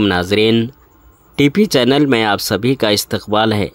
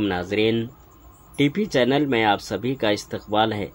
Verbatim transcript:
नाज़रीन, TP channel में आप सभी का इस्तकबाल है।